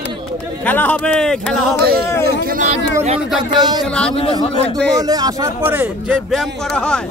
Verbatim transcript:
খেলা হবে খেলা হবে খেলা আজীবন মনে থাকবে। খেলা আজীবন বলে আসার পরে যে ব্যায়াম করা হয়